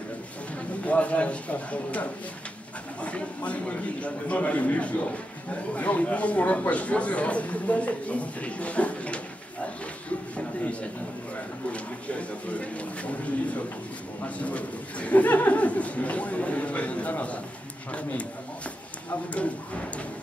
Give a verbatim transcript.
Não, vou morar com a esposa, ó.